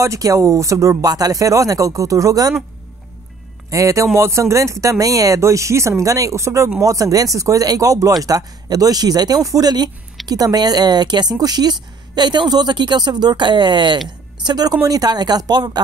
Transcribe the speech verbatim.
que é o servidor Batalha Feroz, né, que é o que eu tô jogando. É, tem um modo sangrento que também é dois x, se não me engano. O servidor modo sangrento, essas coisas, é igual o Blood, tá? É dois x. Aí tem um Fúria ali, que também é, é, que é cinco x. E aí tem os outros aqui, que é o servidor, é, servidor comunitário, né, que é a própria,